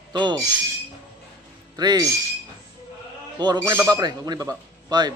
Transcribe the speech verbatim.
two, three, four. Huwag mo na ibaba, pre. Huwag mo na ibaba. five,